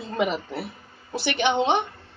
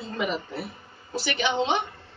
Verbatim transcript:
में रहते हैं, उससे क्या होगा,